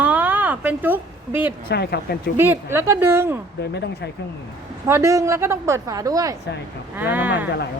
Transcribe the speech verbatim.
อ๋อเป็นจุกบิดใช่ครับเป็นจุกบิดแล้วก็ดึงโดยไม่ต้องใช้เครื่องมือพอดึงแล้วก็ต้องเปิดฝาด้วยใช่ครับแล้วน้ำมันจะไหล